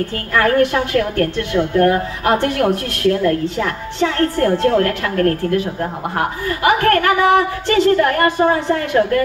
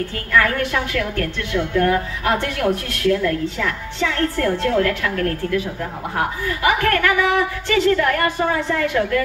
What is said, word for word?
听啊，因为上次有点这首歌啊，最近我去学了一下，下一次有机会我再唱给你听这首歌，好不好 ？OK， 那呢，继续的要送上下一首歌。